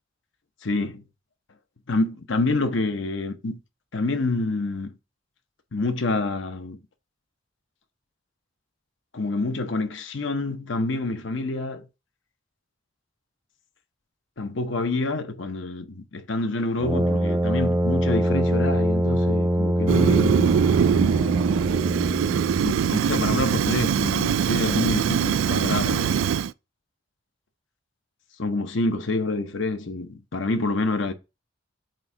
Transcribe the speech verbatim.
Sí. Tam- también lo que, también mucha, como que mucha conexión también con mi familia tampoco había cuando estando yo en Europa, porque también mucha diferencia horaria, entonces como que eh, como que se complica para hablar por teléfono, ¿viste? Es muy desagradable. Son como cinco o seis horas de diferencia, y para mí por lo menos era